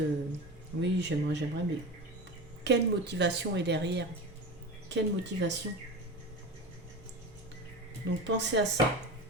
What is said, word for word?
Euh, oui, j'aimerais, j'aimerais, mais quelle motivation est derrière? Quelle motivation? Donc pensez à ça.